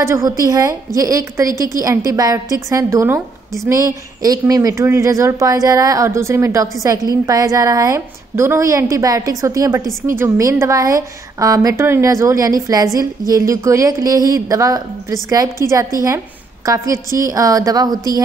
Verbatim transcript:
जो होती है ये एक तरीके की एंटीबायोटिक्स हैं दोनों, जिसमें एक में मेट्रोनिडाजोल पाया जा रहा है और दूसरे में डॉक्सीसाइक्लिन पाया जा रहा है। दोनों ही एंटीबायोटिक्स होती हैं, बट इसमें जो मेन दवा है मेट्रोनिडाजोल यानी फ्लैजिल, ये ल्यूकोरिया के लिए ही दवा प्रिस्क्राइब की जाती है। काफ़ी अच्छी दवा होती है।